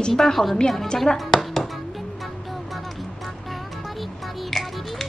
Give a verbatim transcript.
已经拌好的面里面加个蛋。